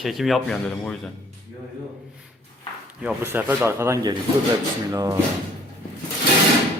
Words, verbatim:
Kekim yapmayalım dedim o yüzden. Yok yok. Ya bu sefer de arkadan geliyor. Tövbe bismillah.